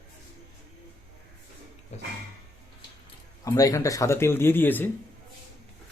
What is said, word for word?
আমরা এখানটা সাদা তেল দিয়ে দিয়েছি।